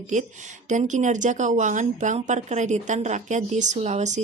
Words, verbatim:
kredit dan kinerja keuangan Bank Perkreditan Rakyat di Sulawesi